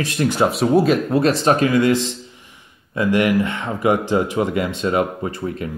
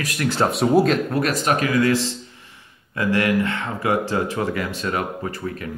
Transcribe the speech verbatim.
Interesting stuff. So we'll get we'll get stuck into this, and then I've got uh, two other games set up which we can